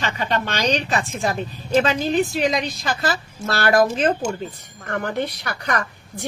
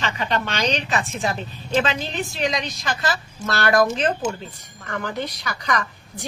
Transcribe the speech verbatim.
শাখাটা মায়ের কাছে যাবে। এবার নীলিশ জুয়েলারির শাখা মা রঙেও পড়বে। আমাদের শাখা